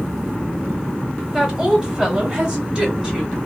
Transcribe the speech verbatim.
That old fellow has duped you.